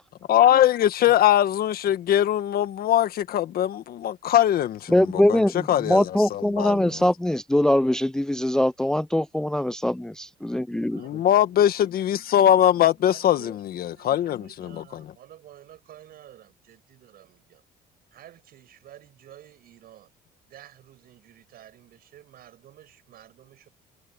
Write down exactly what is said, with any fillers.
آره دیگه چه ارزون شه گرون ما, ما که کا- به ما کاری ب- نمیتونیم بکنیم. چه ببین کاری ما از دستمون تخممون هم برمیاد؟ حساب نیست، دلار بشه دیویس هزار تومن تخممون هم حساب نیست. بذار اینجوری بگیم. ما بشه دیویست صبح هم باید بسازیم دیگه، کاری نمیتونیم بکنیم. حالا با اینا کاری ندارم، جدی دارم میگم. هر کشوری جای ایران ده روز اینجوری تحریم بشه، مردمش مردمش